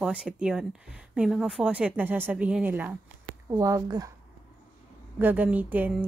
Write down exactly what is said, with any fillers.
faucet yon. May mga faucet na sasabihin nila, huwag gagamitin